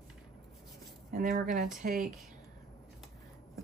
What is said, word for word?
And then we're going to take the